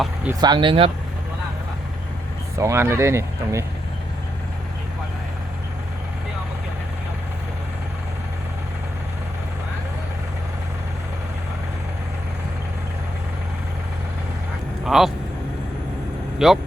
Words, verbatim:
อีกฝั่งหนึ่งครับสองอันเลยได้นี่ตรงนี้เอายก